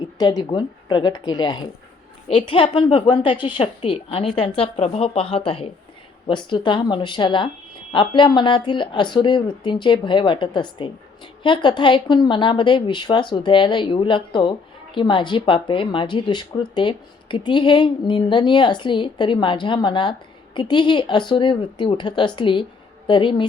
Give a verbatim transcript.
इत्यादी गुण प्रगट केले आहे. येथे आपण भगवंताची शक्ती आणि त्यांचा प्रभाव पाहत आहे. वस्तुतः मनुष्याला आपल्या मनातील आसुरी वृत्तींचे भय वाटत असते. ह्या कथा ऐकून मनामध्ये विश्वास उदयाला येऊ लागतो की माझी पापे, माझी दुष्कृत्ये किती हे निंदनीय असली तरी, माझ्या मनात कितीही आसुरी वृत्ती उठत असली तरी मी